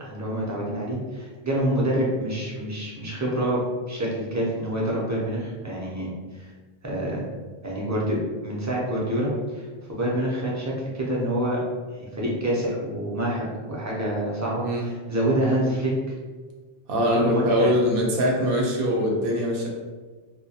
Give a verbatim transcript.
اللي هو متعودين عليه، جالهم مدرب مش مش مش خبرة بالشكل الكافي إن هو يدرب بايرن ميونخ يعني. آه يعني جوارديو من ساعة جوارديولا فبايرن ميونخ خد شكل كده إن هو يعني فريق كاسح وماحق وحاجة صعبة. مم. زودها هانز فليك اه، وكل لما مرة. اول من ساعة ما مشي والدنيا مش